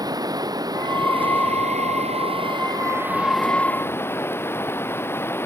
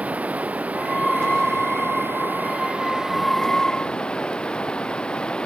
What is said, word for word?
(no speech)